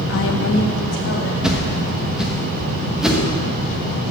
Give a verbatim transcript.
I am willing to tell them.